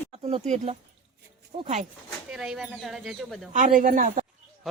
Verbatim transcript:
નતું એટલે હું ખાય તે રવિવારના દાડા જજો બધો આ રવિવારના આવતા